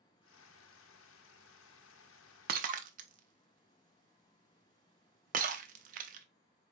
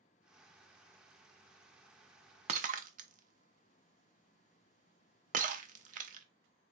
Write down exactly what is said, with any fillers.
(no speech)